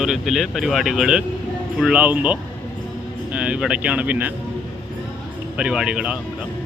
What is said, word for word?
ഓഡിറ്റോറിയത്തിൽ പരിപാടികൾ ഫുള്ളാവുമ്പോൾ ഇവിടേക്കാണ് പിന്നെ പരിപാടികളാക്കുക.